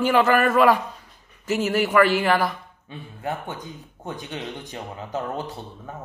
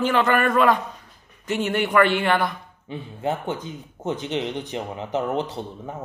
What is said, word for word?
你老丈人说了，给你那一块银元呢？嗯，俺过几过几个月都结婚了，到时候我偷偷的拿。